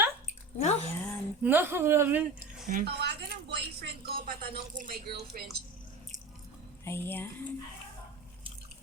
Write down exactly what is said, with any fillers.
No. Ayan. No, grabe. Hmm? Tawagan ng boyfriend ko, patanong kung may girlfriend. Ayan.